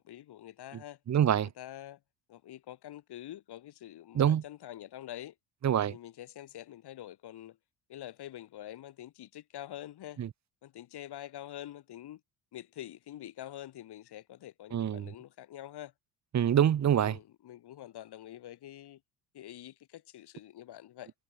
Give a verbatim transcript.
ý của người Ừm, ta, đúng vậy, người ta góp ý có căn cứ, có cái sự mà đúng, chân thành ở trong đấy đúng vậy, thì mình sẽ xem xét mình thay đổi. Còn cái lời phê bình của ấy mang tính chỉ trích cao hơn ha, ừm, mang tính chê bai cao hơn, mang tính miệt thị, khinh bỉ cao hơn thì mình sẽ có thể có những cái phản ừm, ứng nó khác nhau ha. ừm, đúng, đúng vậy. Ừm, mình cũng hoàn toàn đồng ý với cái cái ý, cái cách xử sự như bạn như vậy.